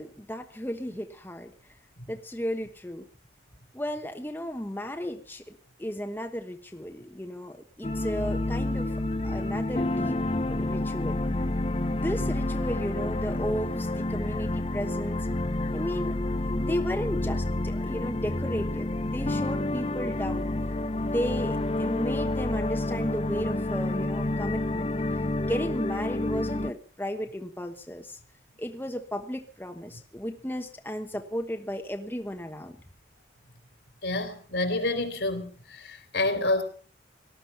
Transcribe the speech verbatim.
That really hit hard. That's really true. Well, you know, marriage is another ritual, you know, it's a kind of another deep ritual. This ritual, you know, the oaths, the community presence, I mean, they weren't just, you know, decorative. They showed people down. They made them understand the weight of, uh, you know, commitment. Getting married wasn't a private impulses. It was a public promise, witnessed and supported by everyone around. Yeah, very, very true. And also,